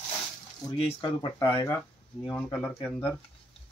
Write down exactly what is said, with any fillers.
और ये इसका दुपट्टा आएगा नियॉन कलर के अंदर।